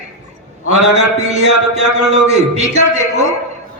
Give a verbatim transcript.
और अगर पी लिया तो क्या कर लोगे? पीकर देखो।